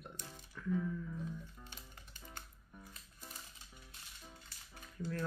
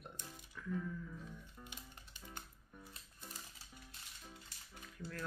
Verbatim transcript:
Mm.